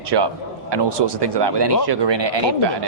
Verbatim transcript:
and all sorts of things like that with any what? sugar in it, any fondant.